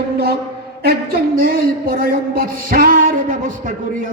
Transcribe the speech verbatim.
একজন ন্যায় পরায়ণ বাদশার ব্যবস্থা করিয়া